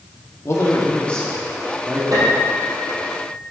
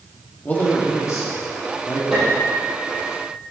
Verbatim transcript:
What are the limits?